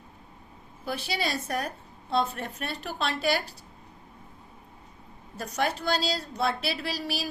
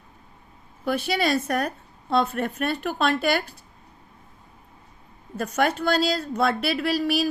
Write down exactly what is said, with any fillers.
Question answer of reference to context. The first one is, what did Will mean